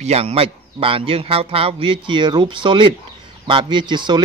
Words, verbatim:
อย่างไม่บานยื่นห้าวเท้าวิจิรูปโซลิดบาดวิจิโซ